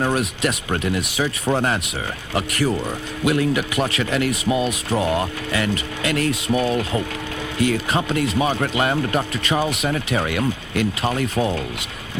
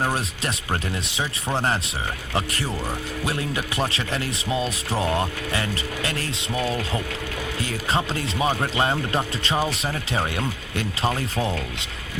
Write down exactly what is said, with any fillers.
is desperate in his search for an answer, a cure, willing to clutch at any small straw and any small hope. He accompanies Margaret Lamb to Doctor Charles Sanitarium in Tolly Falls.